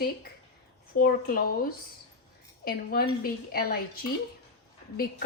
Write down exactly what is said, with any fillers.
stick, four cloves, and one big elaichi, big